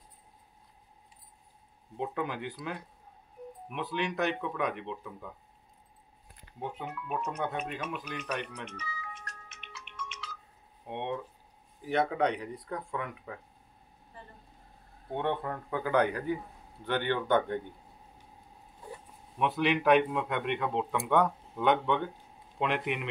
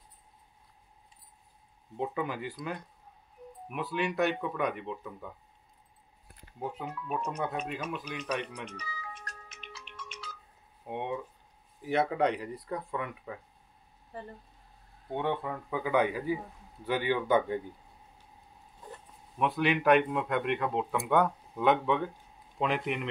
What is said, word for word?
Bottom है जिसमें muslin type कपड़ा जी, बॉटम का बॉटम बॉटम का फैब्रिक है मसलिन टाइप में जी। और यह कढ़ाई है जिसका फ्रंट पे, पूरा फ्रंट पे कढ़ाई है जी, जरी और धागे की। मसलिन टाइप में फैब्रिक है बॉटम का, लगभग पौने तीन